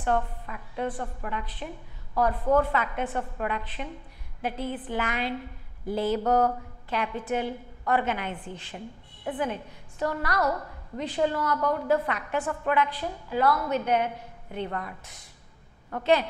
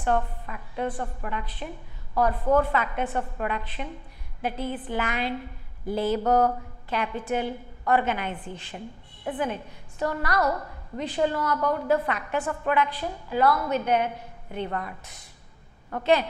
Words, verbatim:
of factors of production or four factors of production, that is land, labor, capital, organization, isn't it? So now we shall know about the factors of production along with their rewards. Okay,